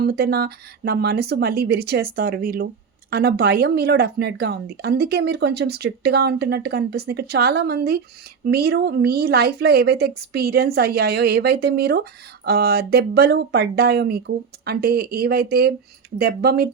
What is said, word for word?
నమ్మితే నా నా మనసు మళ్ళీ విరిచేస్తారు వీళ్ళు అన్న భయం మీలో డెఫినెట్గా ఉంది. అందుకే మీరు కొంచెం స్ట్రిక్ట్గా ఉంటున్నట్టు కనిపిస్తుంది. ఇక్కడ చాలామంది మీరు మీ లైఫ్లో ఏవైతే ఎక్స్పీరియన్స్ అయ్యాయో, ఏవైతే మీరు దెబ్బలు పడ్డాయో, మీకు అంటే ఏవైతే దెబ్బ మీరు